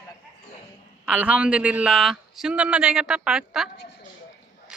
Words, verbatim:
আলহামদুলিল্লাহ, সুন্দর না জায়গাটা, পার্কটা?